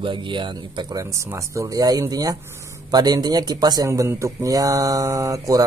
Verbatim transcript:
bagian impact lens mass tool. Ya intinya pada intinya kipas yang bentuknya kurang